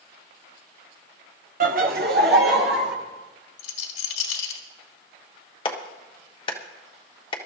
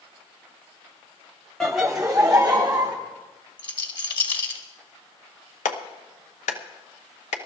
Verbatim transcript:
(no speech)